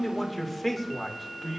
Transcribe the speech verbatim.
They want your face wiped. Do you